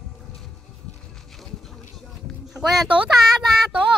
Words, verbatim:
Quay là Tú tha ra Tú.